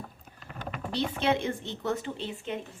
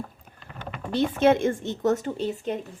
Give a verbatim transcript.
B square is equals to A square E